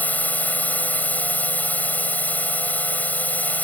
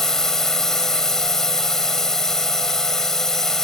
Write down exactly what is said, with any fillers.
(no speech)